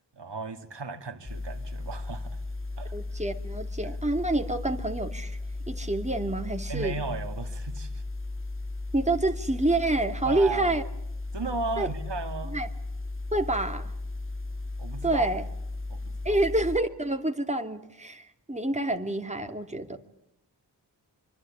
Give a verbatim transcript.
然后一直看来看去的感觉吧。了解了解啊，那你都跟朋友去一起练吗？还哎，没是有哎，我都自己。你都自己练？好厉对啊，害！真的吗？那很厉害吗？那会吧？我不知对，道哎，我不知哎，道。对，你怎么不知道？你你应该很厉害，我觉得。